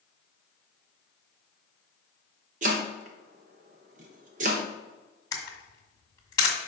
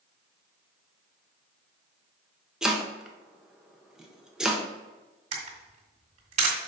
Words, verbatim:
(no speech)